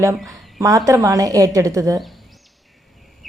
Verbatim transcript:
മാത്രമാണ് ഏറ്റെടുത്തത്.